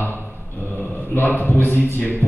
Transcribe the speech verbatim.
luat poziție